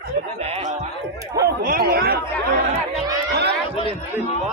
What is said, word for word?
นั่นแหละ